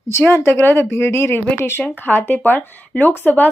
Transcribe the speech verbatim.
જે અંતર્ગત Bhildi railway station ખાતે પણ લોકસભા